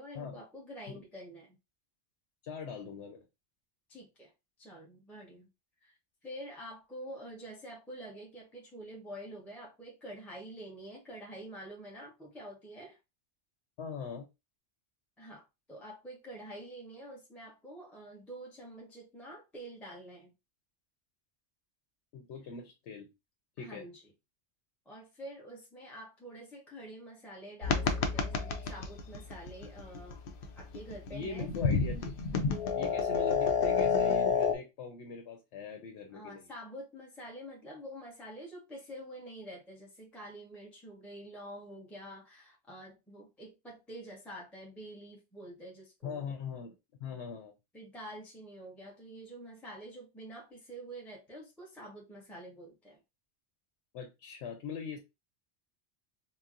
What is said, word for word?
और इनको हाँ आपको ग्राइंड करना है। चार डाल दूंगा मैं। ठीक है, चलो बढ़िया। फिर आपको जैसे आपको लगे कि आपके छोले बॉईल हो गए, आपको एक कढ़ाई लेनी है। कढ़ाई मालूम है ना आपको क्या होती है? हाँ हाँ हाँ, तो आपको एक कढ़ाई लेनी है, उसमें आपको दो चम्मच जितना तेल डालना है। दो चम्मच तेल, ठीक हाँ है। जी। और फिर उसमें आप थोड़े से खड़े मसाले डाल सकते हैं, साबुत मसाले आपके घर पे ये मेरे को आइडिया नहीं, ये कैसे मतलब दिखते कैसे हैं, ये मैं देख पाऊँ कि मेरे पास है अभी घर में कि नहीं? साबुत मसाले मतलब वो मसाले जो पिसे हुए नहीं रहते, जैसे काली मिर्च हो गई, लौंग हो गया, आ, वो एक पत्ते जैसा आता है, बे लीफ बोलते हैं जिसको, हाँ हाँ हाँ हाँ हाँ। फिर दालचीनी हो गया। तो ये जो मसाले जो बिना पिसे हुए रहते हैं उसको साबुत मसाले बोलते हैं। अच्छा, तो मतलब ये